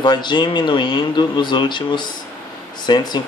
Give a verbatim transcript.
vai diminuindo nos últimos cento e cinquenta